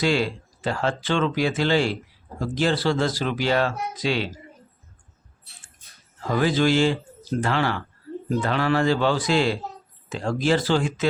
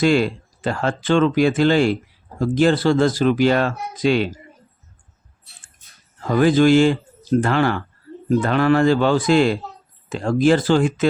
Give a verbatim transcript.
છે તો સાતસો રૂપિયાથી લઈ અગિયારસો દસ રૂપિયા છે। હવે જોઈએ ધાણા। ધાણાના જે ભાવ છે તે અગિયારસો સિત્તેર